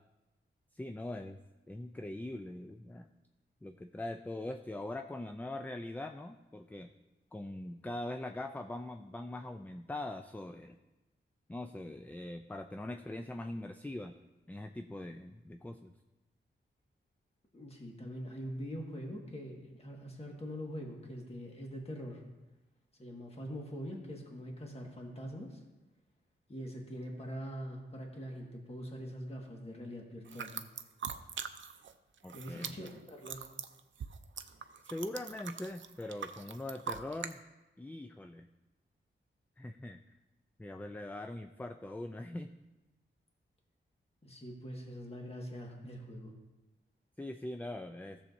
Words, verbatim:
Sí, no, es, es increíble, ¿verdad? Lo que trae todo esto. Y ahora con la nueva realidad, ¿no? Porque con cada vez las gafas van, más- van más aumentadas sobre, ¿no? Sobre, eh, para tener una experiencia más inmersiva en ese tipo de, de cosas. Sí, también hay un videojuego que ha- hace harto no lo juego, que es de, es de terror. Se llama Phasmophobia, que es como de cazar fantasmas. Y ese tiene para, para que la gente pueda usar esas gafas de realidad virtual. Ok. Entonces es chévere usarlas. Seguramente, pero con uno de terror, híjole. Y a ver, le va a dar un infarto a uno ahí. Sí, pues esa es la gracia del juego. Sí, sí, no.